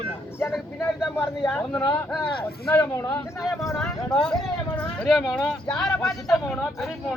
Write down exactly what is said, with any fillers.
எனக்கு பின்னாடி தான் மறந்தியா வந்தனா சின்னாய மௌனா சின்னாய மௌனா பெரிய மௌனா பெரிய மௌனா யாரை பார்த்து மௌனா பெரிய